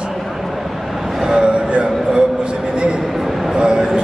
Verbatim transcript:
Uh, ya, uh, musim ini uh,